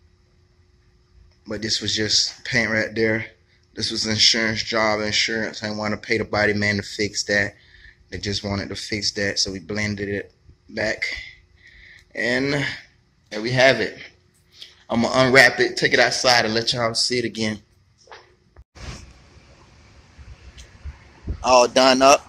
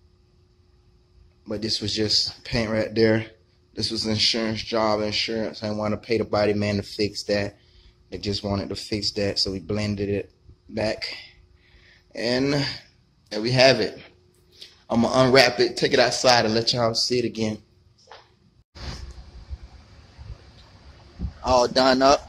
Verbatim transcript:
But this was just paint right there. This was insurance job, insurance. I didn't want to pay the body man to fix that. They just wanted to fix that, so we blended it back. And there we have it. I'm going to unwrap it, take it outside, and let y'all see it again. All done up.